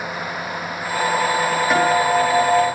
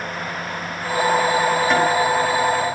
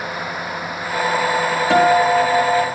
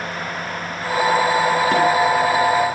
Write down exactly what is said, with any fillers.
(no speech)